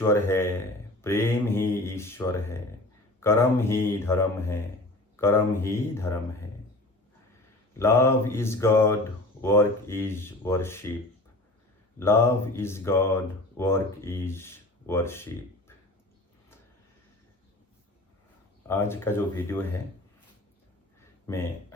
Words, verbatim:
ईश्वर है, प्रेम ही ईश्वर है, कर्म ही धर्म है, कर्म ही धर्म है. Love is God, work is worship. Love is God, work is worship. आज का जो वीडियो है मैं